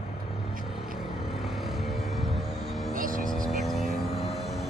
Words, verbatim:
That's just a spectator.